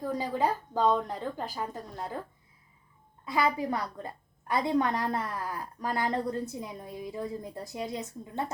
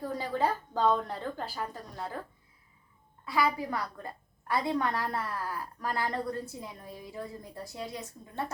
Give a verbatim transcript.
టూర్ని కూడా బాగున్నారు, ప్రశాంతంగా ఉన్నారు, హ్యాపీ మాకు కూడా. అది మా నాన్న మా నాన్న గురించి నేను ఈరోజు మీతో షేర్ చేసుకుంటున్నా.